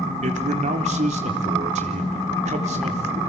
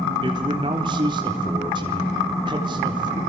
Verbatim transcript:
It renounces authority, cuts off